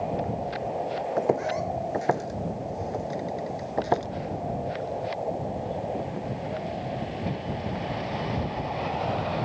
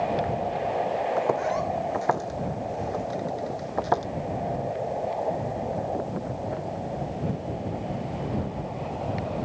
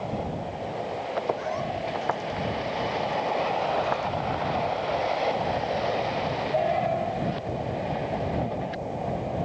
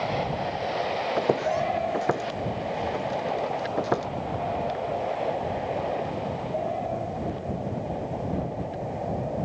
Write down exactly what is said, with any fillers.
(no speech)